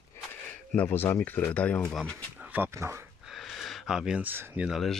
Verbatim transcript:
nawozami, które dają Wam wapno. A więc nie należy